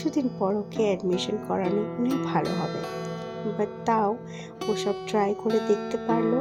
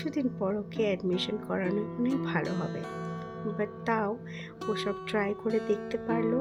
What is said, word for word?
কিছুদিন পর ওকে অ্যাডমিশন করানো ভালো হবে। বাট তাও ও সব ট্রাই করে দেখতে পারলো